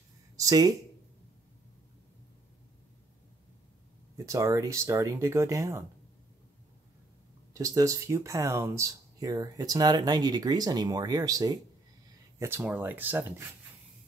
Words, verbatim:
See? It's already starting to go down. Just those few pounds here. It's not at ninety degrees anymore here, see? It's more like seventy.